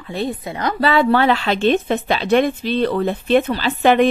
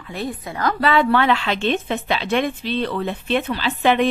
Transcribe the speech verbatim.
عليه السلام. بعد ما لحقت فاستعجلت بي ولفيتهم على السرير